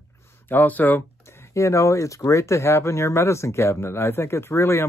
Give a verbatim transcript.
Also, you know, it's great to have in your medicine cabinet. I think it's really important.